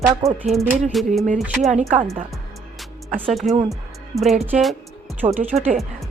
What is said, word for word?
आता कोथिंबीर, हिरवी मिरची आणि कांदा असं घेऊन ब्रेडचे छोटे छोटे